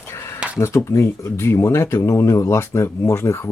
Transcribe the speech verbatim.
Наступні дві монети, ну вони, власне, можна їх